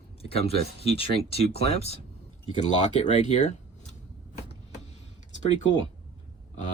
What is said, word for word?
It comes with heat shrink tube clamps. You can lock it right here. It's pretty cool.